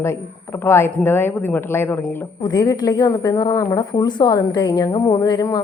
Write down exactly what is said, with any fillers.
പ്രായത്തിൻ്റെതായ ബുദ്ധിമുട്ടുകളായി തുടങ്ങിയല്ലോ. പുതിയ വീട്ടിലേക്ക് വന്നപ്പോൾ എന്ന് പറഞ്ഞാൽ നമ്മുടെ ഫുൾ സ്വാതന്ത്ര്യമായി. ഞങ്ങൾ മൂന്ന് പേരും